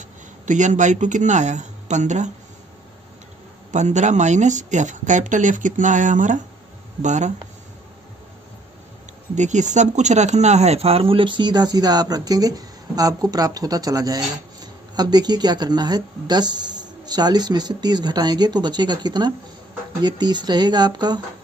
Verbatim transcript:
तो N by two कितना आया पंद्रह, पंद्रह माइनस एफ, कैपिटल एफ कितना आया हमारा बारह। देखिए सब कुछ रखना है, फार्मूले सीधा सीधा आप रखेंगे आपको प्राप्त होता चला जाएगा। अब देखिए क्या करना है, दस चालीस में से तीस घटाएंगे तो बचेगा कितना, ये तीस रहेगा आपका